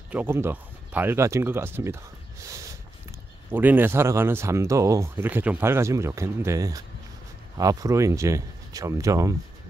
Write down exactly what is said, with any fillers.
조금 더 밝아진 것 같습니다. 우리네 살아가는 삶도 이렇게 좀 밝아지면 좋겠는데 앞으로 이제 점점